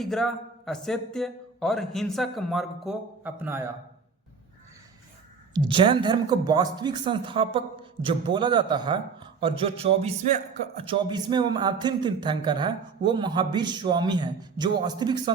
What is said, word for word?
सत्याग्रह, असत्य और हिंसक मार्ग को अपनाया। जैन धर्म का वास्तविक संस्थापक जो बोला जाता है और जो चौबीसवें चौबीसवें एवं अंतिम तीर्थंकर है वो महावीर स्वामी है, जो वास्तविक